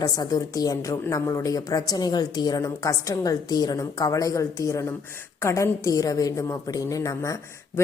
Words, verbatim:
சதுர்த்தி என்றும் நம்மளுடைய பிரச்சனைகள் தீரணும், கஷ்டங்கள் தீரணும், கவலைகள் தீரணும், கடன் தீர வேண்டும் அப்படின்னு நம்ம